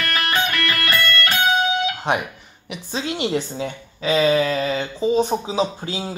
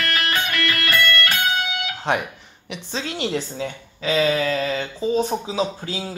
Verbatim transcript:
はい、で次にですね、えー、高速のプリング